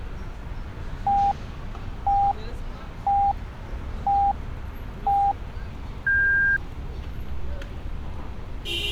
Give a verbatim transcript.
(no speech)